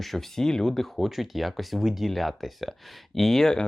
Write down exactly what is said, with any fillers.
що всі люди хочуть якось виділятися. І